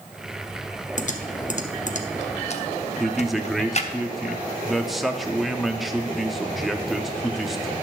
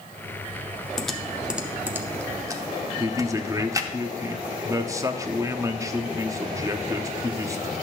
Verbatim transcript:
It is a great pity that such women should be subjected to this